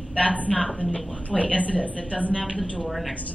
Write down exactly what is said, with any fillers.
That's not the new one. Wait, yes it is. It doesn't have the door next to